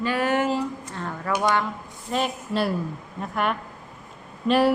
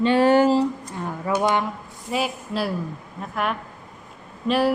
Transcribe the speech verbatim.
หนึ่งอ่าระวังเลขหนึ่งนะคะหนึ่ง